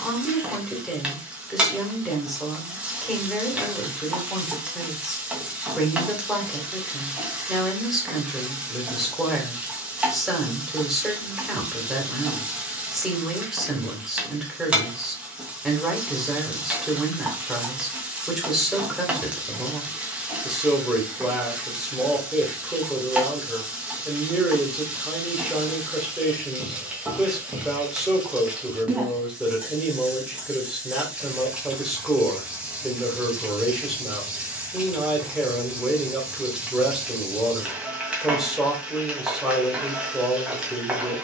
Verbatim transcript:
On the appointed day, this young damsel came very early to the appointed place, bringing the flacket with him. Now in this country lived a squire, son to a certain count of that realm, seemly of semblance and courteous, and right desirous to win that prize which was so coveted of all. The silvery flash of small fish twinkled around her, and myriads of tiny shining crustaceans whisked about so close to her nose that at any moment she could have snapped them up by the score into her voracious mouth. A keen-eyed heron wading up to its breast in the water, comes softly and silently crawling through the brook.